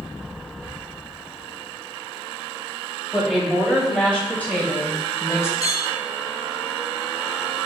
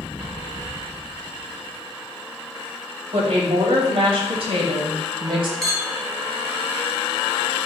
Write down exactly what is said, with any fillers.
Put a border of mashed potato mixed